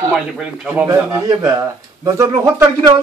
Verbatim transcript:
Kumaylı benim çabam da. Ben niye be? Ben sana hop der yine